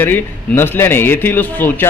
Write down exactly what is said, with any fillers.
नसल्याने येथील शौचालय